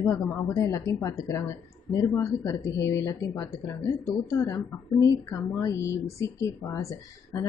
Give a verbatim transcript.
நிர்வாகம் அவங்க தான் எல்லாத்தையும் பார்த்துக்கிறாங்க. निर्वाह करती है எல்லாத்தையும் பார்த்துக்கிறாங்க. தோத்தாராம் अपने कमाई उसी के पास